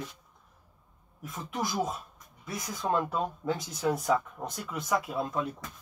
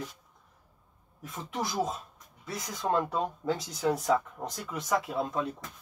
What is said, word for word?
il faut toujours baisser son menton, même si c'est un sac. On sait que le sac, il ne rend pas les coups.